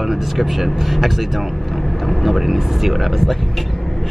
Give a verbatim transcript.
in the description. Actually, don't, don't, don't. Nobody needs to see what I was like.